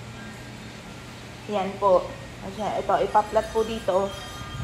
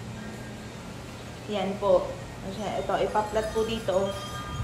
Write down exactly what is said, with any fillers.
Yan po. Ito, ipaplat po dito.